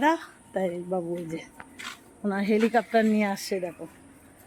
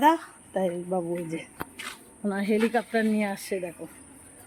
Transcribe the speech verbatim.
তাই বাবু ওই যে ওনার হেলিকপ্টার নিয়ে আসছে দেখো